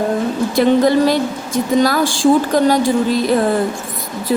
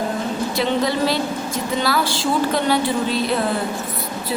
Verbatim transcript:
जंगल में जितना शूट करना ज़रूरी